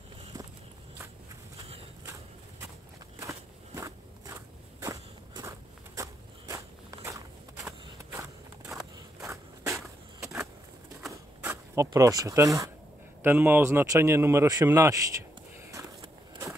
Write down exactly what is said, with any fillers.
O proszę, ten, ten ma oznaczenie numer osiemnaście.